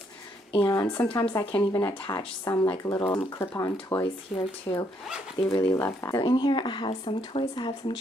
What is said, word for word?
And sometimes I can even attach some like little clip-on toys here too. They really love that. So in here I have some toys. I have some